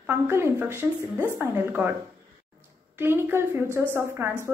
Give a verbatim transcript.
fungal infections in the spinal cord. Clinical features of transverse